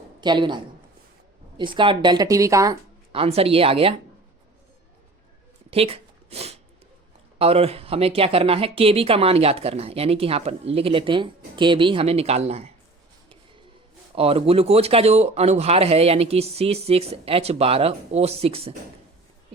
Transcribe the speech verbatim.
Kelvin आएगा। इसका delta TV का आंसर ये आ गया, ठीक। और हमें क्या करना है, के बी का मान याद करना है, यानी कि यहाँ पर लिख लेते हैं के बी हमें निकालना है। और ग्लूकोज का जो अणुभार है यानी कि सी सिक्स एच बारह ओ सिक्स